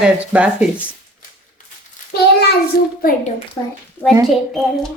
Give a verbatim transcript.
Basis. Pela super duper. What's it?